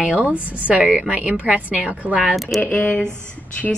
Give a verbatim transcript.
nails. So my Impress Nail collab. It is Tuesday